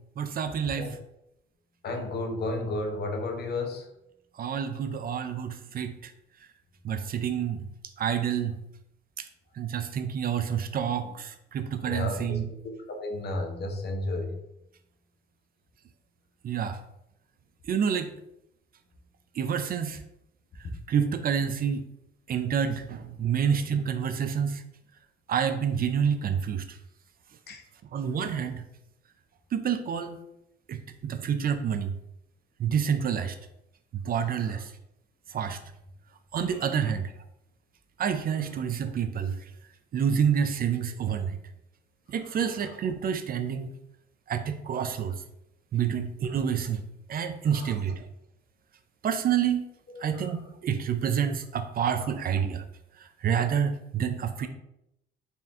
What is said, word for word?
What's up in life? I'm good, going good. What about yours? All good, all good, fit, but sitting idle and just thinking about some stocks, Yeah, this cryptocurrency. is coming now. Just enjoy. Yeah, you know, like ever since cryptocurrency entered mainstream conversations, I have been genuinely confused. On one hand, people call it the future of money, decentralized, borderless, fast. On the other hand, I hear stories of people losing their savings overnight. It feels like crypto is standing at a crossroads between innovation and instability. Personally, I think it represents a powerful idea rather than a fit.